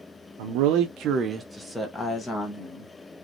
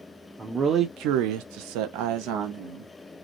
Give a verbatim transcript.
I'm really curious to set eyes on him.